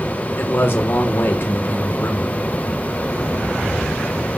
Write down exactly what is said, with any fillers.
It was a long way to Napoleon River.